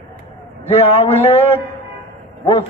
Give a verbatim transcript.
যে আওয়ামী লীগ